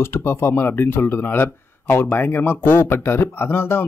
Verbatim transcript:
Best performer அப்படின்னு சொல்கிறதுனால அவர் பயங்கரமாக கோவப்பட்டார். அதனால தான்